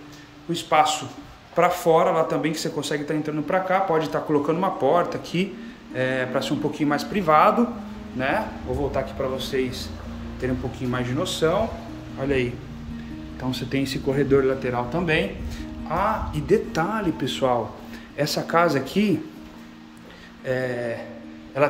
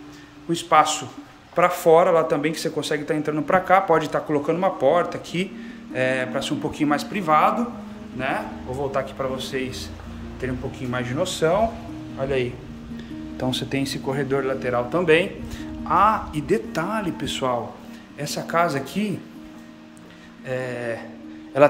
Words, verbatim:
um espaço para fora lá também, que você consegue estar entrando para cá. Pode estar colocando uma porta aqui, é, para ser um pouquinho mais privado, né? Vou voltar aqui para vocês terem um pouquinho mais de noção. Olha aí. Então você tem esse corredor lateral também. Ah, e detalhe, pessoal, essa casa aqui, é, ela